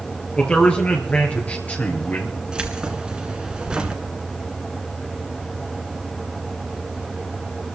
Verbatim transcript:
But there is an advantage too in